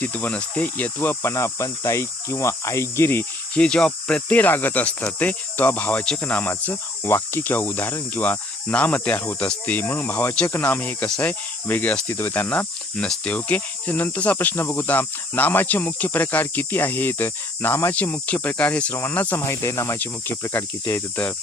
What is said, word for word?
चितवन असते यत्वपणा आपण ताई किंवा आईगिरी हे जेव्हा प्रत्यय लागत असतात ते तेव्हा भाववाचक नामाचं वाक्य किंवा उदाहरण किंवा नाम तयार होत असते. म्हणून भाववाचक नाम हे कसं आहे वेगळे अस्तित्व त्यांना नसते. ओके, तर नंतरचा प्रश्न बघूता, नामाचे मुख्य प्रकार किती आहेत? नामाचे मुख्य प्रकार हे सर्वांनाच माहीत आहे. नामाचे मुख्य प्रकार किती आहेत तर